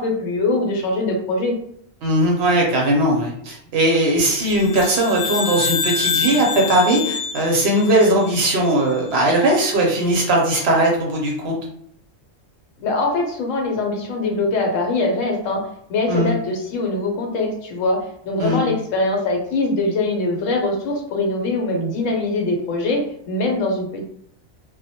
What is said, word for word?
peu plus haut ou de changer de projet. Mmh mh. Ouais, carrément, ouais. Et si une personne retourne dans une petite ville après Paris, heu, ses nouvelles ambitions, heu, bah, elles restent ou elles finissent par disparaître au bout du compte? Mais en fait, souvent, les ambitions développées à Paris, elles restent, hein, mais elles Mmh mh. s'adaptent aussi au nouveau contexte, tu vois. Donc vraiment, Mmh. l'expérience acquise devient une vraie ressource pour innover ou même dynamiser des projets, même dans une petite